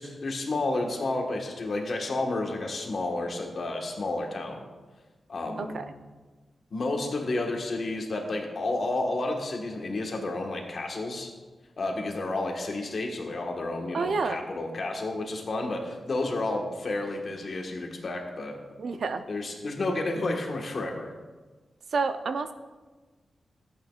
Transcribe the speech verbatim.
there's smaller smaller places too. Like Jaisalmer is like a smaller uh, smaller town. Um, okay. Most of the other cities that like all, all a lot of the cities in India have their own like castles uh, because they're all like city states, so they all have their own you know oh, yeah. capital castle, which is fun. But those are all fairly busy as you'd expect. But yeah, there's there's no getting away from it forever. So I'm also